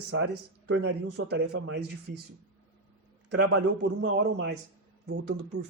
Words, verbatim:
necessárias tornariam sua tarefa mais difícil. Trabalhou por uma hora ou mais, voltando por